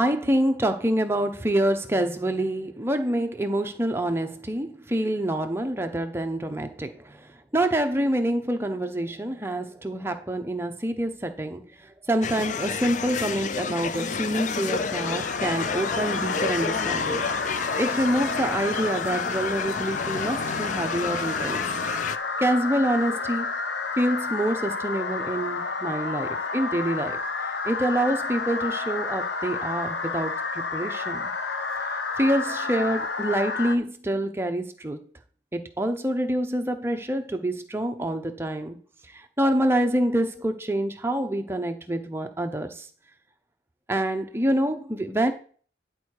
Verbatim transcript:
I think talking about fears casually would make emotional honesty feel normal rather than dramatic. Not every meaningful conversation has to happen in a serious setting. Sometimes a simple comment about a silly fear cat can open deeper understanding. It removes the idea that vulnerability must be heavy or intense. Casual honesty feels more sustainable in my life, in daily life. It allows people to show up they are without preparation. Fears shared lightly still carries truth. It also reduces the pressure to be strong all the time. Normalizing this could change how we connect with one others. And you know, when